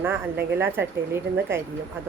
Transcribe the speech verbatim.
അല്ലെങ്കിൽ ആ ചട്ടിയിലിരുന്ന് കരിയും. അത്